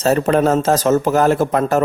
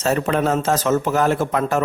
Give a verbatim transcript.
సరిపడినంత స్వల్పకాలిక పంట